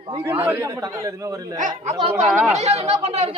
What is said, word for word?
எதுவுமே வரல.